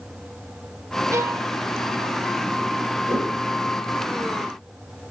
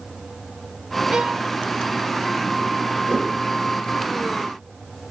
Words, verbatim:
(no speech)